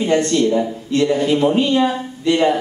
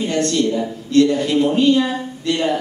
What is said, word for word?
financiera y de la hegemonía de la